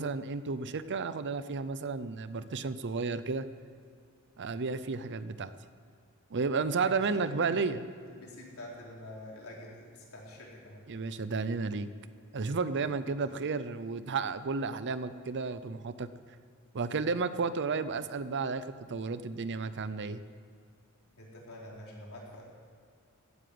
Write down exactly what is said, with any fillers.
مثلا انتوا بشركه، اخد انا فيها مثلا بارتيشن صغير كده ابيع فيه الحاجات بتاعتي، ويبقى مساعده منك بقى ليا. البي سي بتاعت ال- الاجهزه بتاع الشركه كمان. يا باشا ده علينا ليك، اشوفك دايما كده بخير وتحقق كل احلامك كده وطموحاتك، وهكلمك في وقت قريب اسال بقى على اخر تطورات الدنيا معاك عامله ايه. اتفقنا يا باشا، انا معاك في